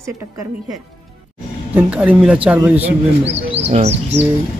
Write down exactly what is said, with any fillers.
से टक्कर हुई है। जानकारी मिला चार बजे सुबह में जे